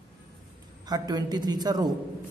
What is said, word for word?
हा ट्वेंटी थ्रीचा रो